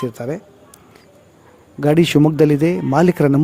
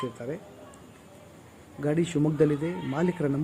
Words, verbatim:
ಇರ್ತಾರೆ. ಗಾಡಿ ಶಿವಮೊಗ್ಗದಲ್ಲಿದೆ. ಮಾಲೀಕರ